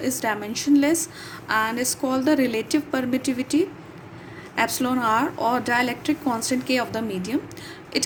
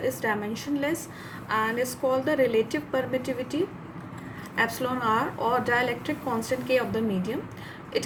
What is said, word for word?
is dimensionless and is called the relative permittivity epsilon r or dielectric constant K of the medium. It